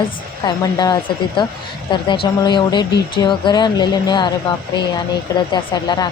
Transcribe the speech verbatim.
काय मंडळाचं तिथं, तर त्याच्यामुळे एवढे डी जे वगैरे आणलेले नाही. अरे बापरे. आणि इकडं त्या साईडला